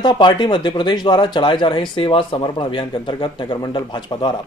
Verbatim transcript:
जनता party Madhya Pradesh द्वारा चलाए जा रहे सेवा समर्पण अभियान के अंतर्गत नगर मंडल भाजपा द्वारा